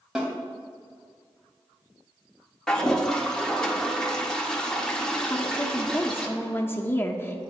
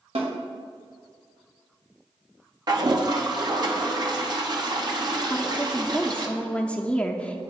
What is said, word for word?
Public open space only once a year.